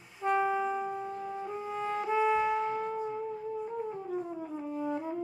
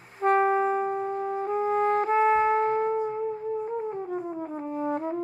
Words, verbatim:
(no speech)